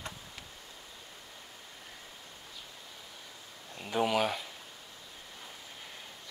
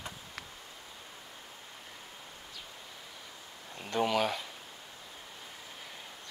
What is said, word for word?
Думаю,